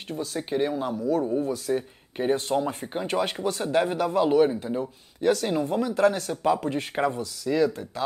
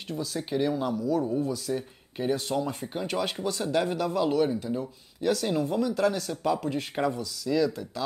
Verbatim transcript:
de você querer um namoro ou você querer só uma ficante, eu acho que você deve dar valor, entendeu? E assim, não vamos entrar nesse papo de escravoceta e tal,